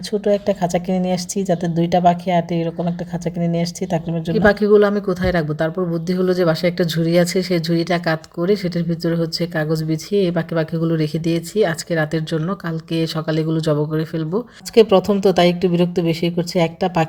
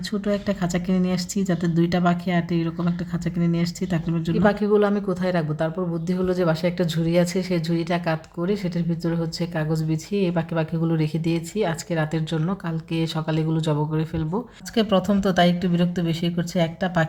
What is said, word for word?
ছোট একটা খাঁচা কিনে নিয়ে আসছি যাতে দুইটা পাখি আটে, এরকম একটা খাঁচা কিনে নিয়ে আসছি তাকলিমের জন্য। এই পাখিগুলো আমি কোথায় রাখবো? তারপর বুদ্ধি হলো যে বাসায় একটা ঝুড়ি আছে, সেই ঝুড়িটা কাট করে সেটার ভিতরে হচ্ছে কাগজ বিছিয়ে এই বাকি পাখিগুলো রেখে দিয়েছি আজকে রাতের জন্য, কালকে সকালে এগুলো জব করে ফেলবো। আজকে প্রথম তো তাই একটু বিরক্ত বেশি করছে। একটা পাখি